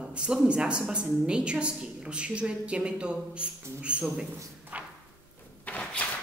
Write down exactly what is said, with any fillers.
Slovní zásoba se nejčastěji rozšiřuje těmito způsoby.